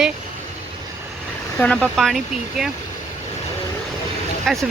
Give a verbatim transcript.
ਤੇ ਹੁਣ ਆਪਾਂ ਪਾਣੀ ਪੀ ਕੇ ਇਸ